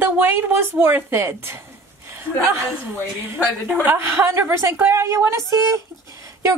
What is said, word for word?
the wait was worth it. I was waiting by the door. A hundred percent. Clara, you want to see your